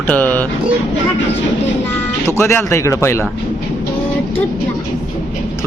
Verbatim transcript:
कुठं? तू कधी आलता इकडं पहिला?